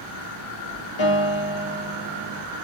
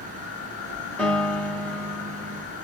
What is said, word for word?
(no speech)